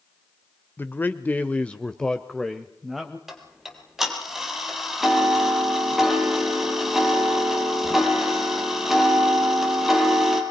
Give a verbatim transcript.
The great dailies were thought gray, not